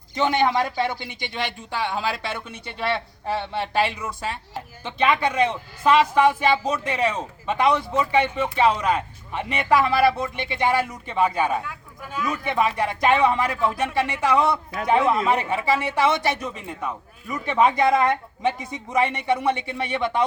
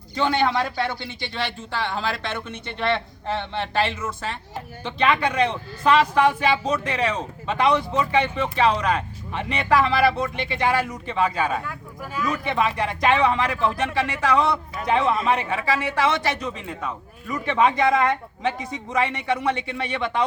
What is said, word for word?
क्यों नहीं हमारे पैरों के नीचे जो है जूता, हमारे पैरों के नीचे जो है टाइल रोड्स हैं? तो क्या कर रहे हो? सात साल से आप वोट दे रहे हो, बताओ इस वोट का उपयोग क्या हो रहा है? नेता हमारा वोट लेके जा रहा है, लूट के भाग जा रहा है, लूट के भाग जा रहा है, चाहे वो हमारे बहुजन का नेता हो, चाहे वो हमारे घर का नेता हो, चाहे जो भी नेता हो, लूट के भाग जा रहा है। मैं किसी की बुराई नहीं करूंगा, लेकिन मैं ये बताऊं